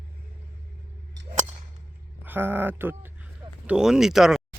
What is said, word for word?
아, 또, 또 언니 따라